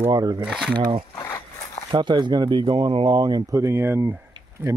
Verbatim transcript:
water this. Now, Tata is going to be going along and putting in